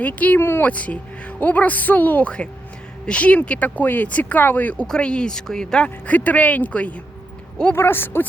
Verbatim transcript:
Які емоції, образ Солохи, жінки такої цікавої української, да, хитренької, образ